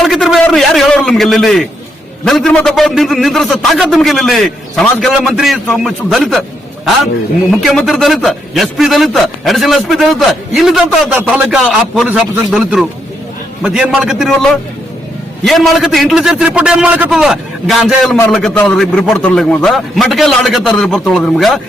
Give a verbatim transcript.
तिरमेवार ಯಾರು ಹೇಳೋರು ನಮ್ಗೆ ಎಲ್ಲೆಲ್ಲಿ ದಲಿತರ ತಪ್ಪ ನಿಂದ್ರಿಸ ತಾಕತ್ ನಮ್ಗೆ ಎಲ್ಲೆಲ್ಲಿ ಸಮಾಜ ಕಲ್ಯಾಣ ಮಂತ್ರಿ ದಲಿತ ಮುಖ್ಯಮಂತ್ರಿ ದಲಿತ ಎಸ್ಪಿ ದಲಿತ ಅಡಿಷನಲ್ ಎಸ್ಪಿ ದಲಿತ ಇಲ್ಲಿದಂತ ತಾಲೂಕಾ ಆ ಪೊಲೀಸ್ ಆಫೀಸರ್ ದಲಿತರು ಮತ್ತೆ ಏನ್ ಮಾಡ್ಕತ್ತೀರಿವಲ್ಲ ಏನ್ ಮಾಡ್ಕತ್ತಿ ಇಂಟೆಲಿಜೆನ್ಸ್ ರಿಪೋರ್ಟ್ ಏನ್ ಮಾಡ್ಕತ್ತದ ಗಾಂಜಾ ಎಲ್ಲಿ ಮಾರ್ಲಕತ್ತಾರ ರಿಪೋರ್ಟ್ ತರ್ಲಕ್ ಮಟಕ ಎಲ್ಲ ಆಡಕತ್ತಾರ ರಿಪೋರ್ಟ್ ತೊಗೊಳದ್ರ ನಿಮ್ಗ